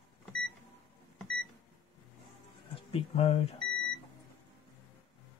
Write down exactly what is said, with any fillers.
That's big mode.